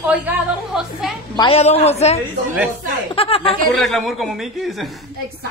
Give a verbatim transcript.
Oiga, don José. Vaya, don José. Don José. ¿Le ocurre el glamour como Mickey? Exacto.